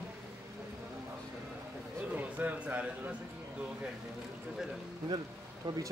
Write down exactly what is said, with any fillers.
रोज़ है सारे दो घंटे इधर तो पीछे